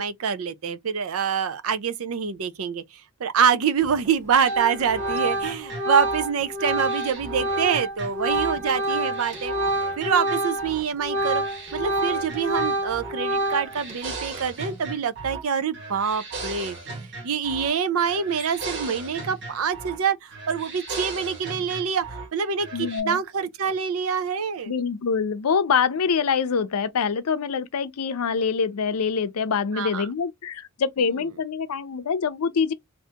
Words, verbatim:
भाई कर लेते हैं, फिर अ, आगे से नहीं देखेंगे। पर आगे भी वही बात आ जाती है, वापस नेक्स्ट टाइम अभी जब भी देखते हैं तो वही हो जाती है बातें, फिर वापस उसमें ईएमआई करो। मतलब फिर जब भी हम अ, क्रेडिट कार्ड का बिल पे करते हैं तभी लगता है कि अरे बाप रे! ये ईएमआई मेरा सिर्फ महीने का पाँच हज़ार और वो भी छह महीने के लिए ले लिया, मतलब इन्हें हुँ। कितना खर्चा ले लिया है। बिल्कुल, वो बाद में रियलाइज़ होता है, पहले तो हमें लगता है कि हाँ, ले लेते हैं ले लेते हैं, बाद में दे हाँ, देंगे, बट जब पेमेंट हुँ। करने का टाइम होता है, जब वो चीज़ें